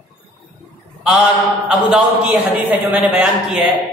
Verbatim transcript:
और अबू दाऊद की ये हदीस है जो मैंने बयान की है।